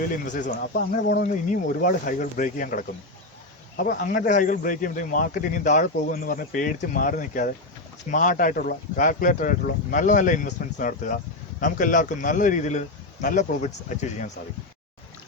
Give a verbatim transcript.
വലിയ ഇൻവെസ്റ്റേഴ്സുമാണ്. അപ്പോൾ അങ്ങനെ പോകണമെങ്കിൽ ഇനിയും ഒരുപാട് ഹൈകൾ ബ്രേക്ക് ചെയ്യാൻ കിടക്കുന്നു. അപ്പോൾ അങ്ങനത്തെ ഹൈകൾ ബ്രേക്ക് ചെയ്യുമ്പോഴത്തേക്കും മാർക്കറ്റ് ഇനിയും താഴെ പോകുമെന്ന് പറഞ്ഞ് പേടിച്ച് മാറി നിൽക്കാതെ സ്മാർട്ടായിട്ടുള്ള കാൽക്കുലേറ്റഡ് ആയിട്ടുള്ള നല്ല നല്ല ഇൻവെസ്റ്റ്മെൻറ്റ്സ് നടത്തുക. നമുക്കെല്ലാവർക്കും നല്ല രീതിയിൽ നല്ല പ്രോഫിറ്റ്സ് അച്ചീവ് ചെയ്യാൻ സാധിക്കും.